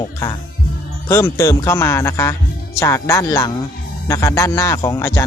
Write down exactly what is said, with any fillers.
หกค่ะเพิ่มเติมเข้ามานะคะฉากด้านหลังนะคะด้านหน้าของอาจารย์